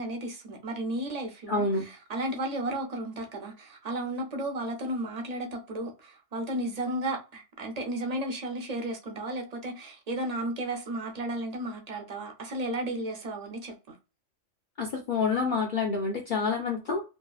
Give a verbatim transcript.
అనేది ఇస్తుంది. మరి నీ లైఫ్‌లో అవును. అలాంటి వాళ్ళు ఎవరో ఒకరు ఉంటారు కదా! అలా ఉన్నప్పుడు వాళ్ళతో నువ్వు మాట్లాడేటప్పుడు వాళ్ళతో నిజంగా అంటే నిజమైన విషయాల్ని షేర్ చేసుకుంటావా? లేకపోతే ఏదో నామకే వాస్త్ మాట్లాడాలంటే మాట్లాడతావా? అసలు ఎలా డీల్ చేస్తావు అవన్నీ చెప్పు? అసలు ఫోన్‌లో మాట్లాడడం అంటే చాలా మందితో